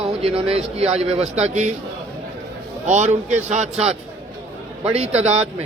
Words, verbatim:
जिन्होंने इसकी आज व्यवस्था की और उनके साथ साथ बड़ी तादाद में